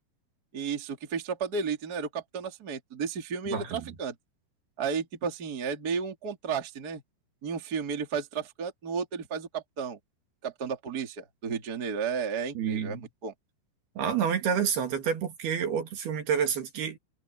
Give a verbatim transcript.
Isso, que fez Tropa de Elite, né? Era o Capitão Nascimento. Desse filme Bacana. Ele é traficante. Aí, tipo assim, é meio um contraste, né? Em um filme ele faz o traficante, no outro ele faz o capitão. Capitão da polícia do Rio de Janeiro. É, é incrível, e... é muito bom. Ah, não, interessante. Até porque outro filme interessante que